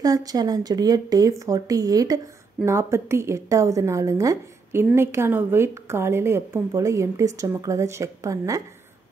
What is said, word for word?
Class சேலஞ்சுடைய டே forty eight நாற்பத்தி எட்டாவது நாளுங்க. இன்றைக்கான வெயிட் காலையில் எப்பவும் போல் எம்டி ஸ்டொமக்கில் தான் செக் பண்ணேன்.